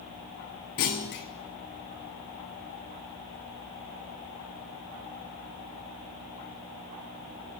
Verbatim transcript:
(no speech)